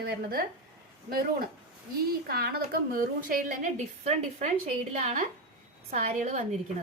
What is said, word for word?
വരുന്നത് മെറൂൺ. ഈ കാണുന്നതൊക്കെ മെറൂൺ ഷെയ്ഡിൽ തന്നെ ഡിഫറെന്റ് ഡിഫറെന്റ് ഷെയ്ഡിലാണ് സാരികൾ വന്നിരിക്കുന്നത്.